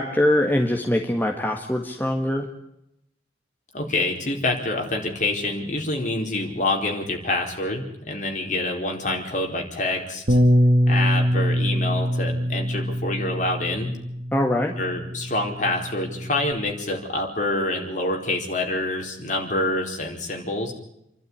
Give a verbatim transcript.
factor and just making my password stronger. Okay, two factor authentication usually means you log in with your password and then you get a one time code by text, app, or email to enter before you're allowed in. All right. For strong passwords, try a mix of upper and lowercase letters, numbers, and symbols.